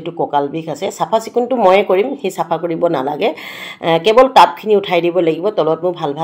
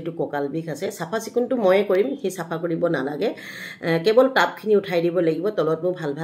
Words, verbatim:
এটো কোকাল বিষ আছে সাফা চিকুনটো ময়ে কৰিম হি সাফা কৰিব নালাগে কেৱল তাপখিনি উঠাই দিব লাগিব তলত মু ভাল